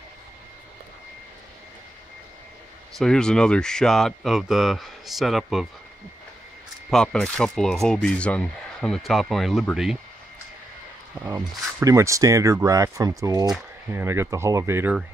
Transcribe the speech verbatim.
So here's another shot of the setup of popping a couple of Hobies on, on the top of my Liberty. Um, pretty much standard rack from Thule, and I got the Hulevator